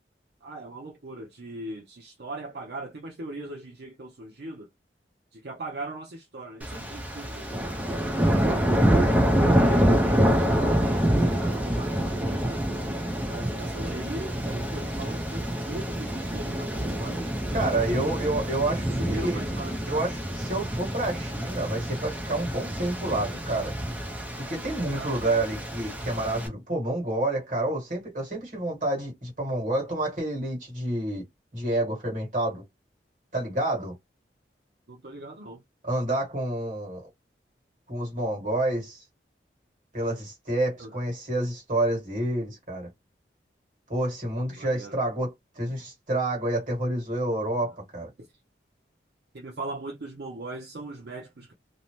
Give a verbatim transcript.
Ah, é uma loucura de, de história apagada. Tem umas teorias hoje em dia que estão surgindo de que apagaram a nossa história, né? Isso é Cara, eu, eu, eu acho que eu acho que se eu for pra China, vai ser pra ficar um bom tempo lá, cara. Porque tem muito lugar ali que, que é maravilhoso. Pô, Mongólia, cara. Eu sempre, eu sempre tive vontade de ir pra Mongólia tomar aquele leite de, de égua fermentado, tá ligado? Não tô ligado, não. Andar com, com os mongóis pelas estepes, conhecer as histórias deles, cara. Pô, esse mundo que já Maneiro. estragou, fez um estrago aí, aterrorizou a Europa, cara. Quem me fala muito dos mongóis são os médicos